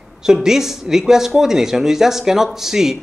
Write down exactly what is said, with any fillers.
So this requires coordination. We just cannot see